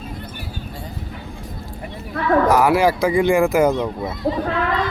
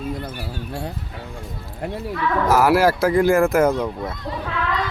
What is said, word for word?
आने একটা গেলে এর তাই যাও